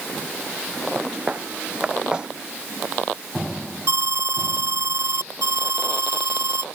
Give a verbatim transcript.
(no speech)